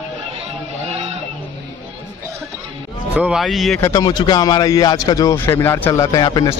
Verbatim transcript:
तो भाई ये खत्म हो चुका है हमारा ये आज का जो सेमिनार चल रहा था यहाँ पे